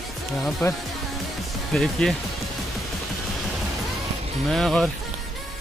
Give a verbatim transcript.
यहाँ पर देखिए मैं और